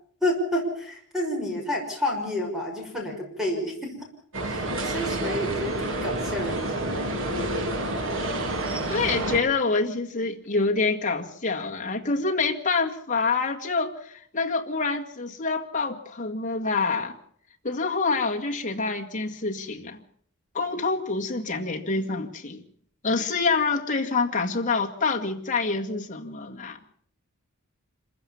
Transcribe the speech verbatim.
但是你也太有创意了吧，就分了个贝。是谁搞笑的？我也觉得我其实有点搞笑啦，可是没办法，就那个污染指数要爆棚了啦。可是后来我就学到一件事情啦，沟通不是讲给对方听，而是要让对方感受到到底在意的是什么啦。